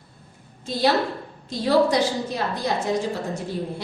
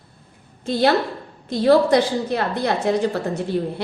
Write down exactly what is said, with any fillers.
कि यम कि योग दर्शन के आदि आचार्य जो पतंजलि हुए हैं